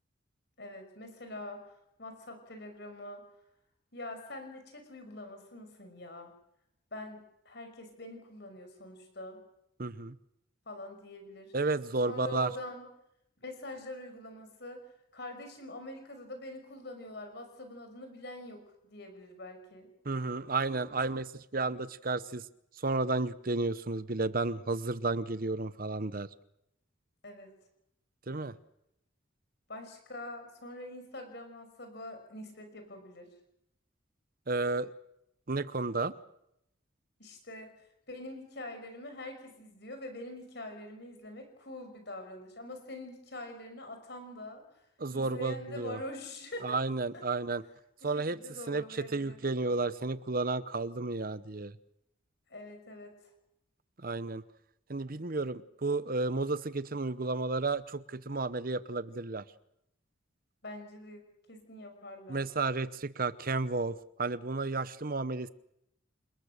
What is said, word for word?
Evet, mesela WhatsApp, Telegram'ı, ya sen de chat uygulaması mısın ya? Ben herkes beni kullanıyor sonuçta Hı hı. falan diyebilir. Evet, Sonra zorbalar. oradan mesajlar uygulaması, kardeşim Amerika'da da beni kullanıyorlar. WhatsApp'ın adını bilen yok diyebilir belki. Hı hı, aynen, iMessage bir anda çıkar, siz sonradan yükleniyorsunuz bile, ben hazırdan geliyorum falan der. Evet. Değil mi? Başka sonra Instagram WhatsApp'a nispet yapabilir. Ee, Ne konuda? İşte benim hikayelerimi herkes izliyor ve benim hikayelerimi izlemek cool bir davranış. Ama senin hikayelerini atan da izleyen de Zorbalıyor. varoş Aynen, aynen. Sonra hepsi şekilde Snapchat'e zorbalayabilir. yükleniyorlar. Seni kullanan kaldı mı ya diye. Evet, evet. Aynen. Hani bilmiyorum, bu e, modası geçen uygulamalara çok kötü muamele yapılabilirler. Bence de kesin yaparlar. Mesela Retrika, Canvolv, hani buna yaşlı muamelesi.